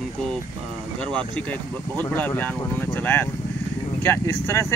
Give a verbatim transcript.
उनको घर वापसी का एक बहुत बड़ा अभियान उन्होंने चलाया। क्या इस तरह से